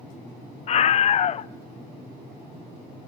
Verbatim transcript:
(no speech)